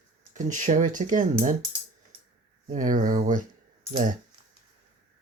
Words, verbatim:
can show it again then. Where are we? There.